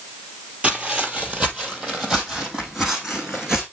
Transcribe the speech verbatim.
(no speech)